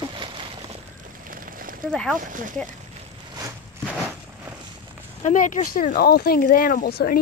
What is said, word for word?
There's a house cricket. I'm interested in all things animals, so any